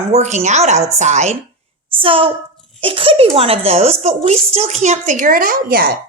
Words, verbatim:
working out outside. So it could be one of those, but we still can't figure it out yet.